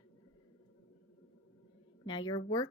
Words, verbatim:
Now your work